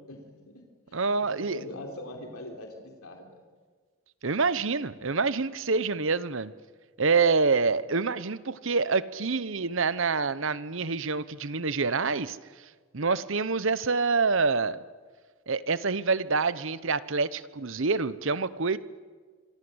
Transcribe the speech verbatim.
Ah, e Nossa, uma rivalidade bizarra, velho. eu imagino, eu imagino que seja mesmo, velho. É, eu imagino porque aqui na, na, na minha região aqui de Minas Gerais, nós temos essa, é- essa rivalidade entre Atlético e Cruzeiro, que é uma coisa